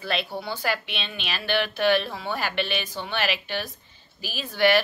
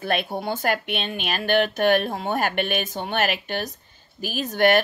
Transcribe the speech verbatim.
like Homo sapien, Neanderthal, Homo habilis, Homo erectus, these were